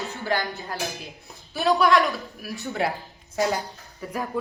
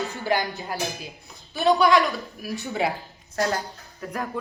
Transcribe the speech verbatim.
शुभ्रा आमची हलवते. तू नको हलव शुभ्रा. चला तर झाकून